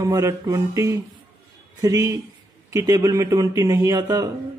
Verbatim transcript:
हमारा twenty three की table में ट्वेंटी नहीं आता,